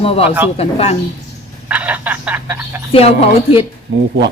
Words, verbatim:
มาเว้าสู่กันฟังเสี่ยวเผาทิศหมู่พวก